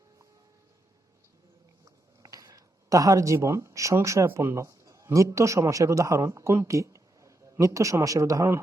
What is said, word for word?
তাহার জীবন সংশয়াপন্ন। নিত্য সমাসের উদাহরণ কোনটি? নিত্য সমাসের উদাহরণ